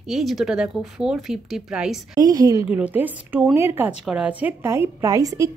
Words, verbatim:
এই জুতোটা দেখো ফোর ফিফটি প্রাইস। এই হিলগুলোতে স্টোনের কাজ করা আছে, তাই প্রাইস